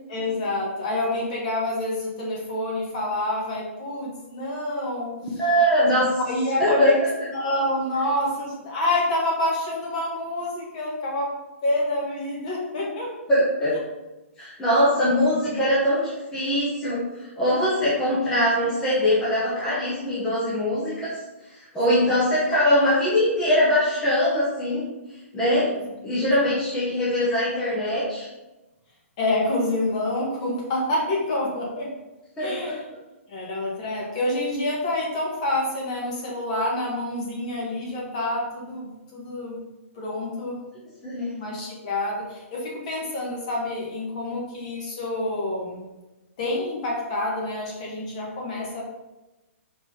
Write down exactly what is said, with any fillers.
Exato. Aí alguém pegava às vezes o telefone e falava e: "Puts, não". Ah, E caía a nossa. conexão, nossa, ai estava baixando uma música, ficava pé da vida. Nossa, música era tão difícil. Ou você comprava um C D, pagava caríssimo em doze músicas, ou então você ficava uma vida inteira baixando assim, né? E geralmente tinha que revezar a internet. É, com os irmão, com o pai, com a mãe. Era outra época. E hoje em dia tá aí tão fácil, né, no celular, na mãozinha ali, já tá tudo tudo pronto, Pois é. mastigado. Eu fico pensando, sabe, em como que isso tem impactado, né, acho que a gente já começa